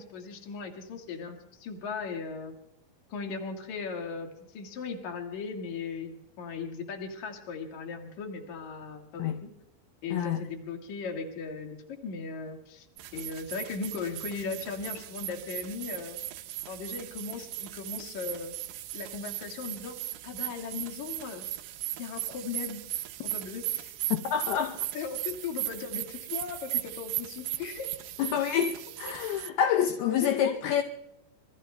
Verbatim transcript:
se posait justement la question s'il y avait un tout petit ou pas. Et euh, quand il est rentré euh, petite section, il parlait, mais enfin, il faisait pas des phrases, quoi. Il parlait un peu, mais pas, pas ouais. beaucoup. Et ah. ça s'est débloqué avec le, le truc. Mais euh, et, euh, c'est vrai que nous, quand, quand il y a eu l'infirmière justement de la P M I, euh, alors déjà, il commence, il commence euh, la conversation en disant « Ah bah à la maison, il euh, y a un problème. » On va bleu. Et ensuite, on ne peut pas dire « Mais c'est toi, parce que t'as pas entendu. » Ah oui. Ah, vous, vous étiez prêts